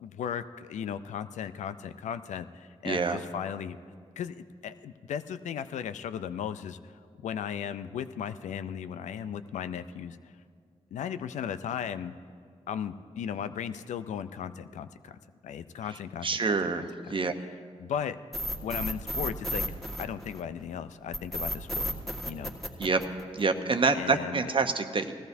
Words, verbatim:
work, you know, content, content, content, and I'm Yeah. just finally 'cause it eh that's the thing I feel like I struggle the most is when I am with my family, when I am with my nephews, ninety percent of the time, I'm you know, my brain's still going content, content, content, right? It's content, content, content, content, Sure, content. yeah. But when I'm in sports, it's like, I don't think about anything else. I think about the sport, you know? Yep, yep, and that that's And fantastic that